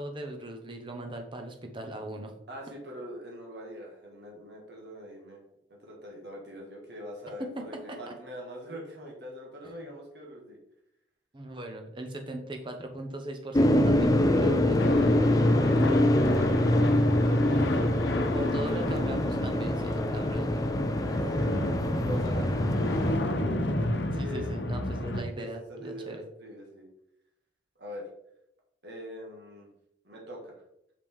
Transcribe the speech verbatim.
de Bruce Lee lo mandan para el hospital a uno. Ah, sí, pero él no lo haría. Él me, me perdona y me, me trataría. No, mentiras, yo qué vas a ver. Por ahí me, ma- me da más de lo que me da, pero no digamos que Bruce Lee. Bueno, el setenta y cuatro punto seis por ciento también por todo lo que hablamos también, sí, sí, sí, sí, no, pues es la idea, Esta la idea de las chévere. trivias, sí. A ver, em, me toca.